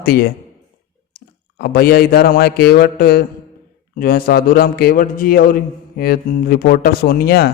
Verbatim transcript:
आती है। अब भैया इधर हमारे केवट जो है साधुराम केवट जी और ये रिपोर्टर सोनिया